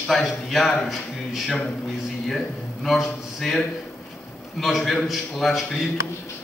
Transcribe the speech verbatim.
tais diários que chamam poesia, nós dizer, nós vermos lá escrito